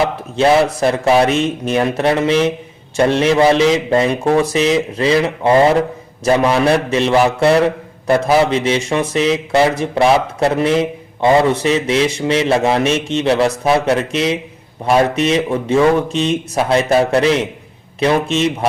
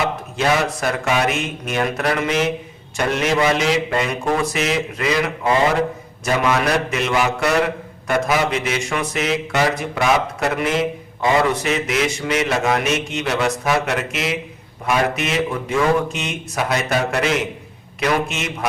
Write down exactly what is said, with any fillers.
या सरकारी नियंत्रण में चलने वाले बैंकों से ऋण और जमानत दिलवाकर तथा विदेशों से कर्ज प्राप्त करने और उसे देश में लगाने की व्यवस्था करके भारतीय उद्योग की सहायता करें, क्योंकि